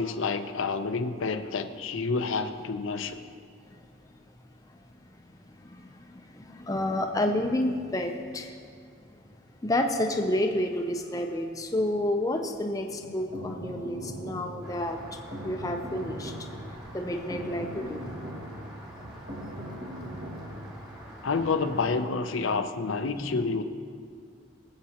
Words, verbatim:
It's like a living pet that you have to nurture. Uh, a living pet. That's such a great way to describe it. So, what's the next book on your list now that you have finished The Midnight Library? I've got a biography of Marie Curie